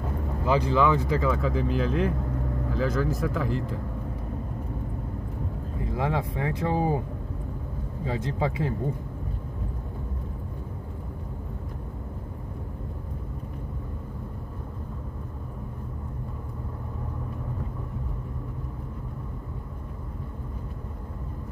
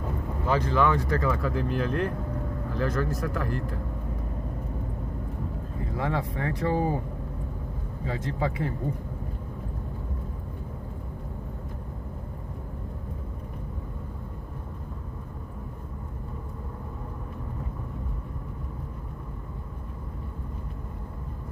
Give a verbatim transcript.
Lá de lá onde tem aquela academia ali, ali é o Jardim Santa Rita. E lá na frente é o Jardim Pacaembu.